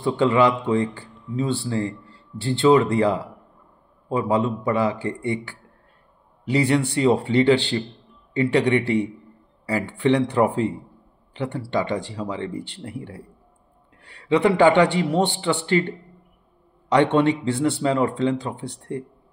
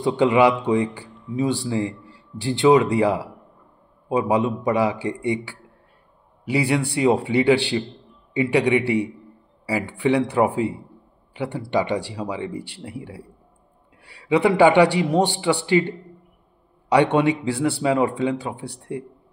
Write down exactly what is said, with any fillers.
तो कल रात को एक न्यूज़ ने झिंझोड़ दिया और मालूम पड़ा कि एक लीजेंसी of leadership, integrity and फिलैंथ्रॉफी Ratan Tata जी हमारे बीच नहीं रहे। रतन टाटा जी मोस्ट ट्रस्टेड आइकॉनिक बिजनेसमैन और फिलैंथ्रॉपिस्ट थे।